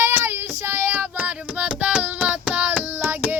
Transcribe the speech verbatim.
আয়ুষায় আমার মাতাল মাতাল লাগে।